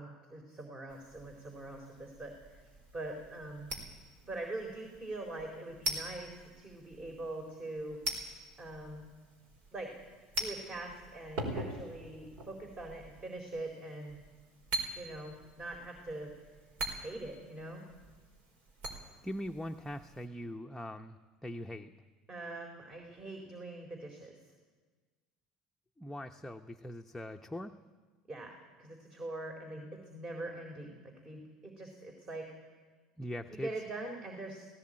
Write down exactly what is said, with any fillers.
it's somewhere else, and went somewhere else with this, but, but, um, but I really do feel like it would be nice to be able to, um, like, do a task and actually focus on it and finish it and, you know, not have to hate it, you know? Give me one task that you, um, that you hate. Um, I hate doing the dishes. Why so? Because it's a chore? Yeah, because it's a chore and it's never ending. Like, the, it just, it's like, you have kids? You get it done and there's